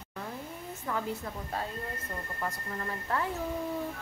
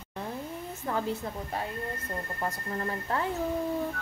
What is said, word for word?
Guys, nakabihis na po tayo. So, papasok na naman tayo.